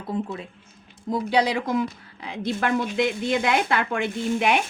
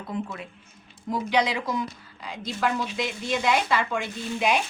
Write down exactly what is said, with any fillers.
এরকম করে মুগ ডাল এরকম ডিব্বার মধ্যে দিয়ে দেয়, তারপরে ডিম দেয়,